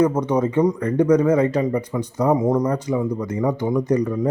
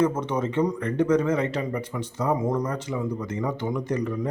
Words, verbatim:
பொறுத்த வரைக்கும் ரெண்டு பேருமே ரைட் ஹேண்ட் பேட்ஸ்மேன்ஸ் தான். மூணு மேட்ச்சில் வந்து பார்த்தீங்கன்னா தொண்ணூற்றி ஏழு ரன்னு